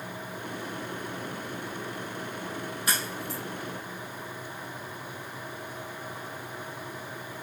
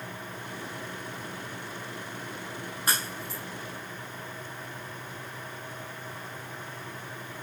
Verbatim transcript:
(no speech)